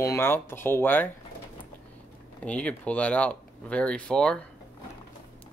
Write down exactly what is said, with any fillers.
pull them out the whole way, and you can pull that out very far.